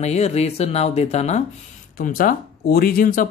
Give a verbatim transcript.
नाही, रेचं नाव देताना तुमचा ओरिजिनचा